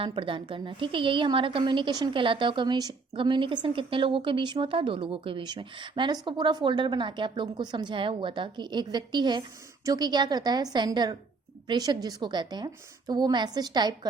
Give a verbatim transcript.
ज्ञान प्रदान करना, ठीक है। यही हमारा कम्युनिकेशन कहलाता है। कम्युनिकेशन कितने लोगों के बीच में होता है? दो लोगों के बीच में। मैंने उसको पूरा फोल्डर बना के आप लोगों को समझाया हुआ था कि एक व्यक्ति है जो कि क्या करता है, सेंडर, प्रेषक जिसको कहते हैं, तो वो मैसेज टाइप कर